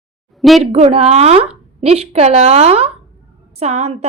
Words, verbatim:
నిర్గుణ, నిష్కళ, శాంత.